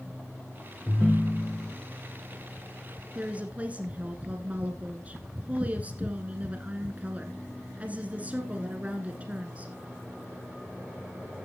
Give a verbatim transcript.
There is a place in Hill called Malapulge, wholly of stone and of an iron color, as is the circle that around it turns.